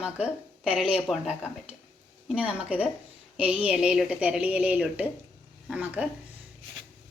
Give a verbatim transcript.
നമുക്ക് തെരളിയപ്പം ഉണ്ടാക്കാൻ പറ്റും. ഇനി നമുക്കിത് ഈ ഇലയിലോട്ട് തെരളി ഇലയിലോട്ട് നമുക്ക്